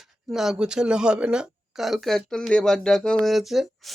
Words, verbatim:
না গোছালে হবে না। কালকে একটা লেবার ডাকা হয়েছে।